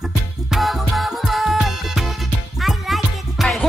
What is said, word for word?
(no speech)